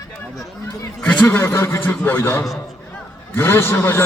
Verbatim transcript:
Küçük orta küçük boyda güreş yapacak.